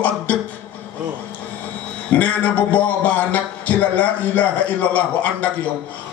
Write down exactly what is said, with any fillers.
ak dëkk nee na bu boobaa nag ci la laa ilaha illallah ànd ak yow